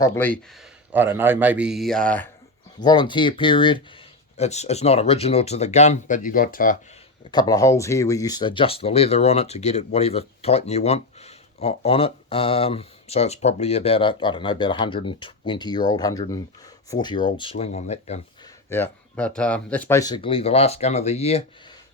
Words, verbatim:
probably, I don't know, maybe uh, volunteer period. It's it's not original to the gun, but you got uh, a couple of holes here where you used to adjust the leather on it to get it whatever tighten you want on it. Um, so it's probably about a, I don't know, about a hundred and twenty year old, hundred and forty year old sling on that gun. Yeah, but um, that's basically the last gun of the year.